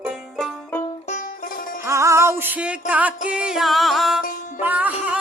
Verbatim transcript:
হাউসে কাকেয়া বাহা